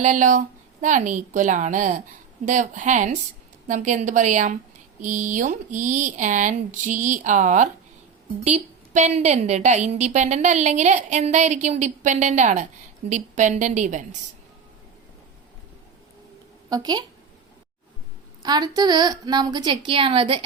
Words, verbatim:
അല്ലല്ലോ, ഇത് അൺഈക്വൽ ആണ്. ദ ഹെൻസ് നമുക്ക് എന്ത് പറയാം? ഇയും E and G R dependent കേട്ടോ. ഇൻഡിപെൻഡന്റ് അല്ലെങ്കിൽ എന്തായിരിക്കും? ഡിപ്പെൻഡന്റ് ആണ്. Dependent events. ഓക്കെ, അടുത്തത് നമുക്ക് ചെക്ക് ചെയ്യാനുള്ളത്